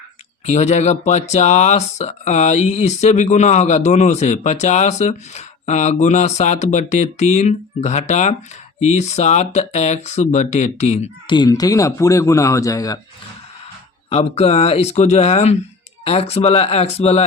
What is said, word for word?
ये हो जाएगा पचास, इससे भी गुना होगा दोनों से, पचास गुना सात बटे तीन घटा ई सात एक्स बटे तीन तीन ठीक ना, पूरे गुना हो जाएगा। अब इसको जो है एक्स वाला एक्स वाला